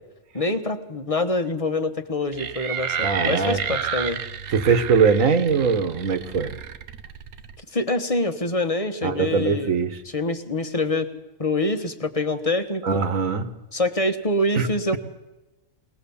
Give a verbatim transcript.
Nem pra nada envolvendo tecnologia e programação. Ah, mas faz é. parte também. Tu fez pelo Enem ou como é que foi? É, sim, eu fiz o Enem, cheguei, ah, eu também fiz. cheguei a me, me inscrever pro I F E S pra pegar um técnico. Aham. Só que aí, tipo, o I F E S eu